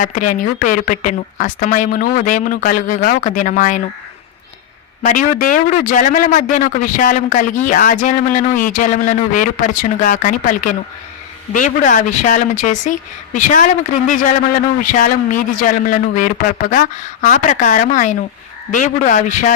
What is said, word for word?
రాత్రి అనియు పేరు పెట్టెను. అస్తమయమును ఉదయమును కలుగగా ఒక దినమాయెను. మరియు దేవుడు జలముల మధ్యన ఒక విశాలం కలిగి ఆ జలములను ఈ జలములను వేరుపరచునుగా కని పలికెను. దేవుడు ఆ విశాలము చేసి విశాలము క్రింది జలములను విశాలం మీది జలములను వేరుపరపగా ఆ ప్రకారం ఆయను. దేవుడు ఆ విశాల